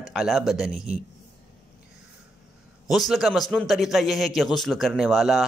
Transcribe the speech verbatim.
अला बदनिही। गुस्ल का मसनून तरीक़ा यह है कि गुस्ल करने वाला